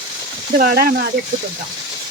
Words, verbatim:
ഇത് വാടാൻ നമ്മൾ ആദ്യം എടുത്ത് കൊടുക്കാം.